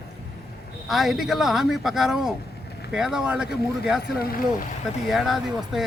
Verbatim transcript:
ఆ ఎన్నికల్లో హామీ ప్రకారం పేదవాళ్ళకి మూడు గ్యాస్ సిలిండర్లు ప్రతి ఏడాది వస్తాయి.